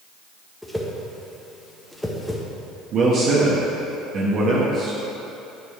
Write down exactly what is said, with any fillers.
Well said. And what else?